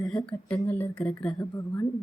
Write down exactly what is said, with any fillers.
கிரக கட்டங்கள்ல இருக்கிற கிரக பகவான்